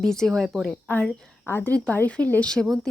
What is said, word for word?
বিজে হয়ে পড়ে। আর আদ্রিত বাড়ি ফিরলে সেবন্তী